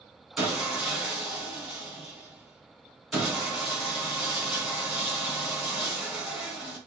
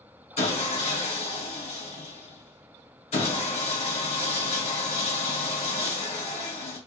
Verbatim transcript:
(no speech)